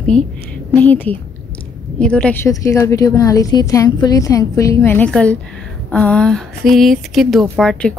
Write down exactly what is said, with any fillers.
भी नहीं थी। ये तो टेक्सचर्स की कल वीडियो बना ली थी। थैंकफुली थैंकफुली मैंने कल सीरीज़ के दो पार्ट